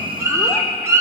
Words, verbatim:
(no speech)